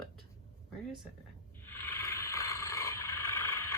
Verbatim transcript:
But where is it?